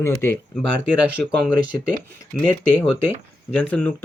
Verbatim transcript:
होते भारतीय राष्ट्रीय काँग्रेसचे ते नेते होते, ज्यांचं नुकतं